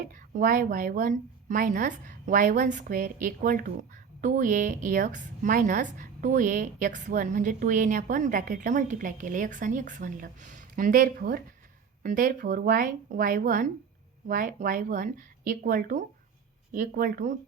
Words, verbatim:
Y Y one minus Y one square equal to to A x minus two A x one म्हणजे to एने आपण ब्रॅकेटला multiply केलं x आणि x वनला. There four there four y Y one Y Y one equal two equal to